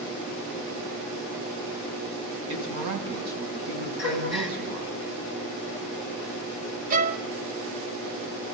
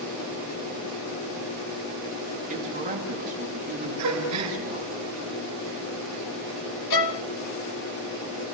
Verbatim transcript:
It's miraculous what the human brain is for.